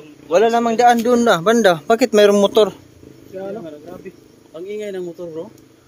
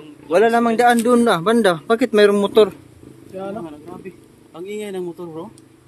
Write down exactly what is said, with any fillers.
Wala namang daan doon na, banda. Bakit mayroong motor? Ang ingay ng motor, bro.